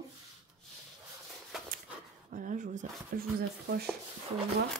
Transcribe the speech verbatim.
Voilà, je vous, je vous approche pour voir.